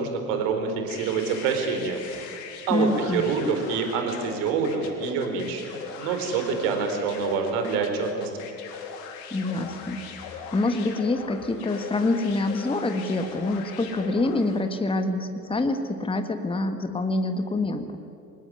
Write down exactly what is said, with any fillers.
нужно подробно фиксировать обращение. А вот у хирургов и анестезиологов ее меньше. Но все-таки она все равно важна для отчетности. Ясно. А может быть, есть какие-то сравнительные обзоры где-то? Ну, вот сколько времени врачи разных специальностей тратят на заполнение документов?